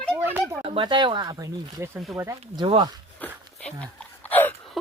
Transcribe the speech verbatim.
બતાવ્યો આ ભાઈની ઇમ્પ્રેશન તો બતાવ જુઓ.